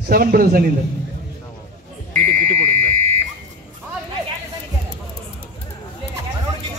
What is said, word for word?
seven brothers அணியில